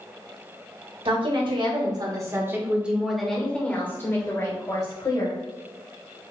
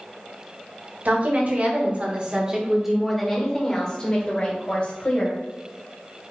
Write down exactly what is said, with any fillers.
Documentary evidence on this subject would do more than anything else to make the right course clear.